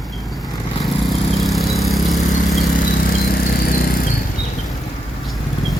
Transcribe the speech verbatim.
(no speech)